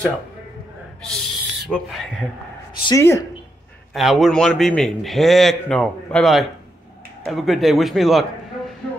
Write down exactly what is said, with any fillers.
So, whoop. See ya. I wouldn't want to be mean. Heck no. Bye-bye. Have a good day. Wish me luck.